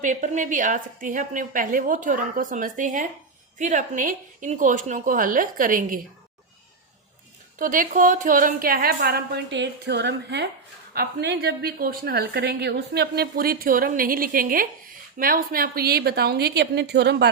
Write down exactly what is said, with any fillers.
Paper में भी आ सकती है। अपने पहले वो थ्योरम को समझते हैं, फिर अपने इन क्वेश्चनों को हल करेंगे। तो देखो थ्योरम क्या है, बारह पॉइंट एक थ्योरम है। अपने जब भी क्वेश्चन हल करेंगे उसमें अपने पूरी थ्योरम नहीं लिखेंगे, मैं उसमें आपको यही बताऊंगी कि अपने थ्योरम